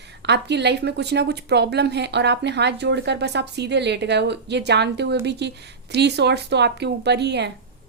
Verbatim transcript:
आपकी लाइफ में कुछ ना कुछ प्रॉब्लम है और आपने हाथ जोड़कर बस आप सीधे लेट गए हो, ये जानते हुए भी कि थ्री सॉर्ड्स तो आपके ऊपर ही है।